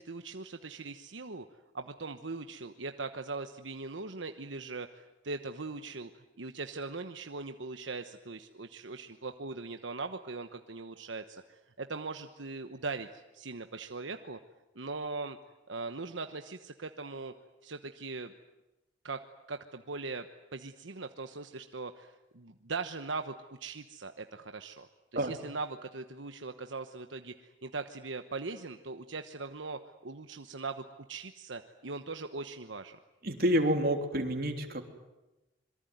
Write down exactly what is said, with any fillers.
ты учил что-то через силу, а потом выучил, и это оказалось тебе не нужно, или же ты это выучил, и у тебя все равно ничего не получается, то есть очень, очень плохой уровень этого навыка, и он как-то не улучшается. Это может и ударить сильно по человеку, но э, нужно относиться к этому все-таки как, как-то более позитивно, в том смысле, что даже навык учиться – это хорошо. То есть если навык, который ты выучил, оказался в итоге не так тебе полезен, то у тебя все равно улучшился навык учиться, и он тоже очень важен. И ты его мог применить как